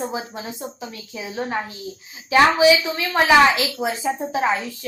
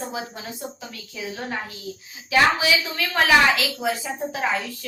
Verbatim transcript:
सोबत मनसोक्त मी खेळलो नाही, त्यामुळे तुम्ही मला एक वर्षाचं तर आयुष्य